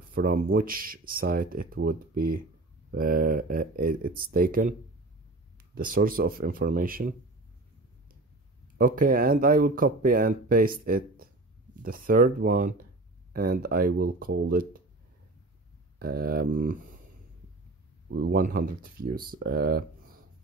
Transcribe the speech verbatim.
from which site it would be uh, it's taken, the source of information. Okay, and I will copy and paste it, the third one, and I will call it um, one hundred views. Uh,